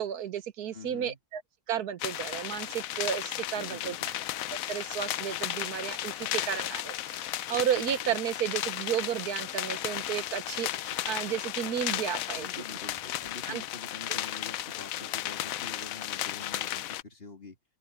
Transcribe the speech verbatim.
तो जैसे कि हुँ, इसी में हुँ। शिकार बनते जा रहे हैं, मानसिक शिकार बनते जा रहे हैं। बहुत सारे स्वास्थ्य रिलेटेड बीमारियाँ इसी के कारण आ रही हैं। और ये करने से जैसे कि योग और ध्यान करने से उनको एक अच्छी अ, जैसे कि नींद भी आ पाएगी। बिल्कुल, बिल्कुल। देखिए, अन आपको बताना चाहूँगा ये आपकी बात सुन के बहुत अच्छा लग रहा है, मुझे लग रहा है ये बातचीत फिर से होगी।